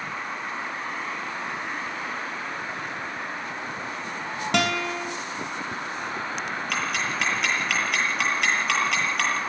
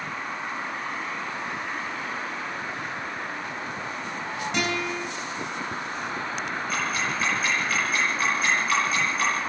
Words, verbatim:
(no speech)